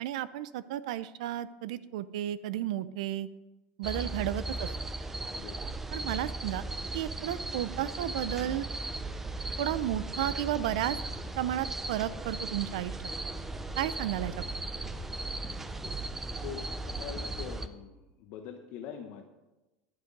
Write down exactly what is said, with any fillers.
आणि आपण सतत आयुष्यात कधी छोटे, कधी मोठे बदल घडवतच असतो. पण मला सांगा, की एखादा छोटासा बदल थोडा मोठा किंवा बऱ्याच प्रमाणात फरक करतो तुमच्या आयुष्यात? काय सांगाल याच्याबद्दल? हो, बराच अ, बदल केलाय मा